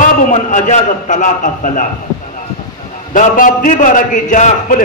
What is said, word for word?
बाब मन अजाज़ तलाक़ सलास दा बाब दी बारा की जा